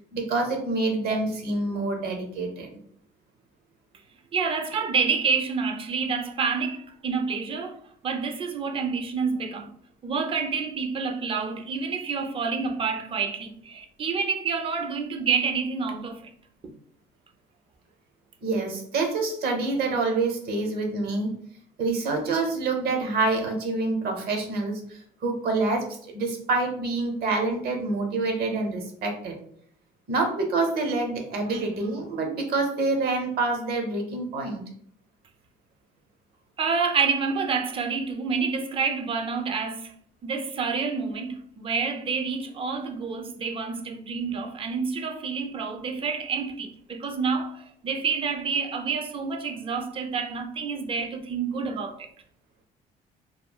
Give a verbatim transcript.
because it made them seem more dedicated. Yeah, that's not dedication actually, that's panic in a pleasure. But this is what ambition has become. Work until people applaud, even if you're falling apart quietly, even if you're not going to get anything out of it. Yes, there's a study that always stays with me. Researchers looked at high achieving professionals who collapsed despite being talented, motivated, and respected. Not because they lacked ability, but because they ran past their breaking point. Uh, I remember that study too. Many described burnout as this surreal moment where they reach all the goals they once dreamed of, and instead of feeling proud, they felt empty because now they feel that we, uh, we are so much exhausted that nothing is there to think good about it.